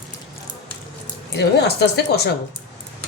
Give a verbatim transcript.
এটা আমি আস্তে আস্তে কষাবো।